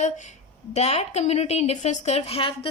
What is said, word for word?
that community indifference curve have the